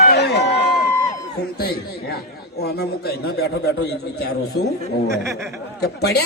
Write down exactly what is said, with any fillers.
ઘૂમતે ઓમે હું કઈ ના બેઠો બેઠો એ વિચારું છું કે પડ્યા